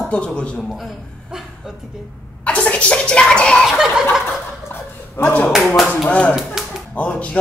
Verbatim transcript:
또 저거죠 뭐. 응. 어떻게? 아 저 새끼 주사기 지나가지! 맞죠? 어, 어 맞지 맞지. 어 기가